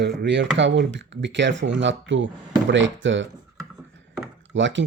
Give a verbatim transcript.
rear cover, be, be careful not to break the locking